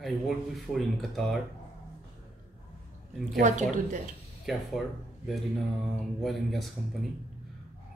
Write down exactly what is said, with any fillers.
I worked before in Qatar. In What you do there? Qafar. They're in a oil and gas company.